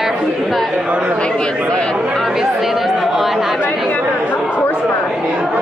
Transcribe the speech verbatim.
But I can't see it. Obviously, there's a lot happening. Horse fur.